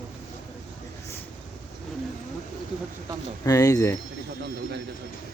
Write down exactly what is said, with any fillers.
হ্যাঁ এই যে